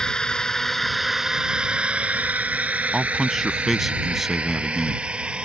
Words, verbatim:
I'll punch your face if you say that again.